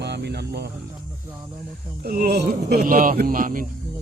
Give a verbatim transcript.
Amin Allah. Allahumma amin.